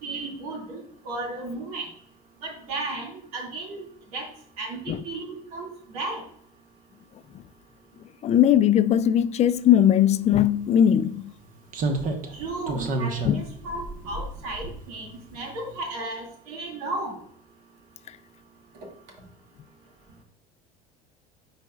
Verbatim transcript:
feel good for a moment, but then again that empty feeling comes back. Maybe because we chase moments, not meaning. Sunset to True, solution. happiness from outside things never ha- uh, stay long.